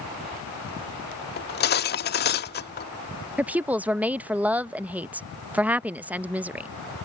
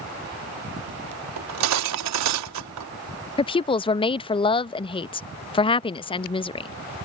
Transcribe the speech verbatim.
Her pupils were made for love and hate, for happiness and misery.